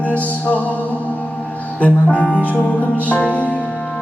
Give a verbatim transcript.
내 맘이 조금씩